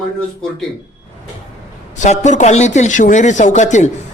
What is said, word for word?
सातपूर कॉलनीतील शिवनेरी चौकातील